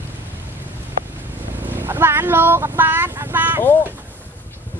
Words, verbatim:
Bạn lô các bạn bạn ô